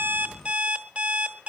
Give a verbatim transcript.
(no speech)